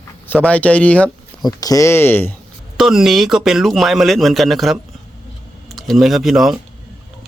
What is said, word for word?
สบายใจดีครับโอเคต้นนี้ก็เป็นลูกไม้เมล็ดเหมือนกันนะครับเห็นไหมครับพี่น้อง